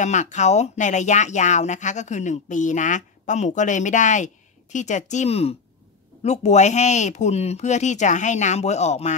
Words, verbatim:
สมัครเขาในระยะยาวนะคะก็คือหนึ่งปีนะป้าหมูก็เลยไม่ได้ที่จะจิ้มลูกบ๊วยให้พุนเพื่อที่จะให้น้ำบ๊วยออกมา